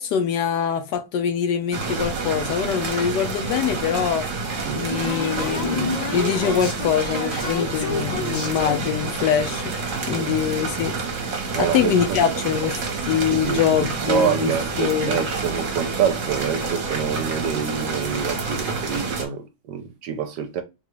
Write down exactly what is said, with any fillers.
Adesso mi ha fatto venire in mente qualcosa, ora non me lo ricordo bene, però mi, mi dice qualcosa, mi è venuto in- un'immagine, un flash, quindi sì. A te quindi piacciono questi giochi, No, a me mi questo... piacciono e quant'altro, ecco, sono uno dei miei hobby preferiti quando mm, ci passo il tempo.